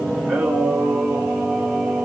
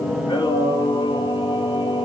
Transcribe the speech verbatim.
(no speech)